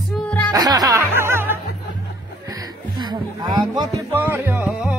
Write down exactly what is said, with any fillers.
कति पर्यो